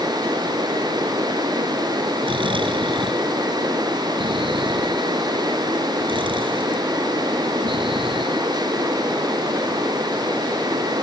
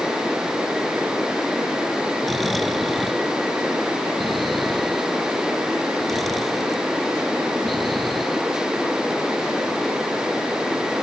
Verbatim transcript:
(no speech)